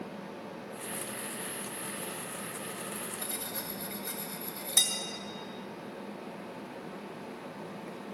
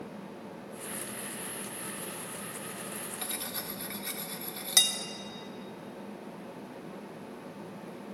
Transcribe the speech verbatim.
(no speech)